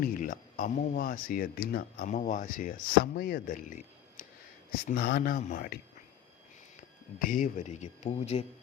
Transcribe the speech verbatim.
ಇಲ್ಲ. ಅಮಾವಾಸ್ಯೆಯ ದಿನ, ಅಮಾವಾಸ್ಯೆಯ ಸಮಯದಲ್ಲಿ ಸ್ನಾನ ಮಾಡಿ ದೇವರಿಗೆ ಪೂಜೆ